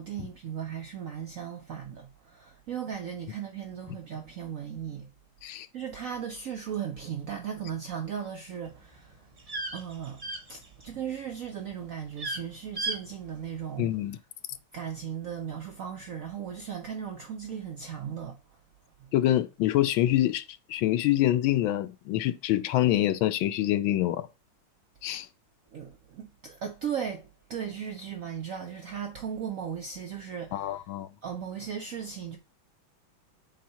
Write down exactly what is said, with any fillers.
电影品味还是蛮相反的，因为我感觉你看的片子都会比较偏文艺，就是它的叙述很平淡，它可能强调的是，呃，就跟日剧的那种感觉，循序渐进的那种感情的描述方式，然后我就喜欢看那种冲击力很强的。就跟你说循序循序渐进的，你是指昌年也算循序渐进的吗？呃，对对，日剧嘛，你知道，就是他通过某一些就是，哦，呃，某一些事情，